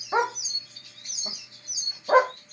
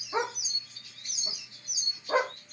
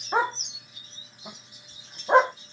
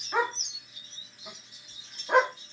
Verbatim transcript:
(no speech)